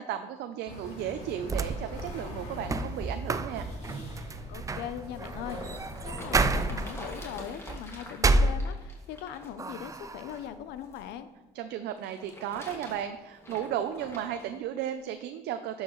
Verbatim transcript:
tạo một cái không gian đủ dễ chịu để cho cái chất lượng ngủ của bạn không bị ảnh hưởng nè. Ok luôn nha bạn ơi. Ngủ rồi á, mà hay tự ngủ đêm á, thì có ảnh hưởng gì đến sức khỏe lâu dài của mình không bạn? Trong trường hợp này thì có đó nha bạn. Ngủ đủ nhưng mà hay tỉnh giữa đêm sẽ khiến cho cơ thể